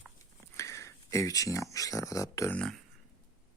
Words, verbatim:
Ev için yapmışlar adaptörünü.